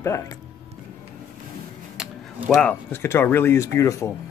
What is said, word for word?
back. Wow, this guitar really is beautiful.